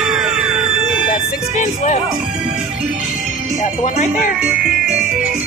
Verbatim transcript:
Got six spins left. Got the one right there.